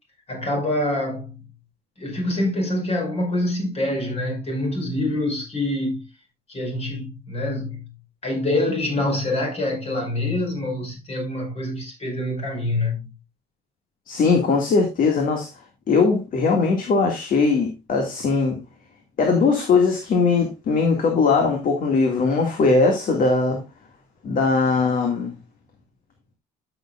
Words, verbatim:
acaba. Eu fico sempre pensando que alguma coisa se perde, né? Tem muitos livros que, que a gente, né? A ideia original, será que é aquela mesma ou se tem alguma coisa que se perdeu no caminho, né? Sim, com certeza. Nossa, eu realmente eu achei assim, eram duas coisas que me, me encabularam um pouco no livro. Uma foi essa da, da